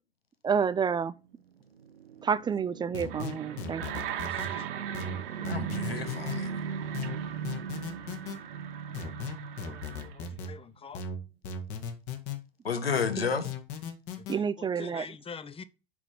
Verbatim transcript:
Uh, Daryl, talk to me with your headphones on. Thank you. I don't need headphones. What's good, Jeff? You need to relax.